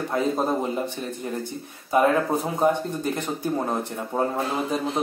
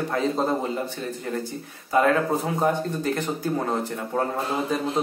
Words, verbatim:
ভাইয়ের কথা বললাম, সেলাই তো সেরেছি, তার একটা প্রথম কাজ কিন্তু দেখে সত্যি মনে হচ্ছে না পরাণ বন্দ্যোপাধ্যায়ের মতো